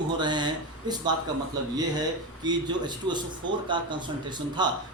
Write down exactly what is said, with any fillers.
हो रहे हैं। इस बात का मतलब ये है कि जो H two S O four का कंसंट्रेशन था